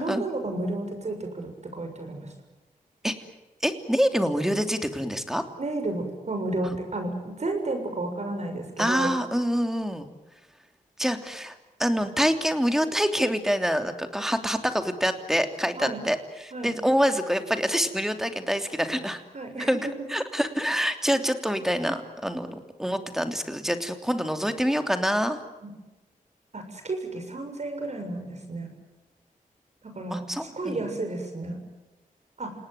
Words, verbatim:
うん。何なのが無料でついてくるって書いてありました。え、え、ネイルも無料でついてくるんですか？ネイルが無料って、あの、全店舗かわからないですけど、ああー、うんうんうん。じゃあ、あの、体験、無料体験みたいな、なんか、か旗、旗が振ってあって、書いてあって。はい、はで、い、思わずこう、やっぱり私無料体験大好きだから、はなんか、い。じゃあちょっとみたいな、あの、思ってたんですけど、じゃあちょっと今度覗いてみようかな。あ、月々さんぜんえんぐらいなんですね。だかあ、ら、すそごい安いですね。あ、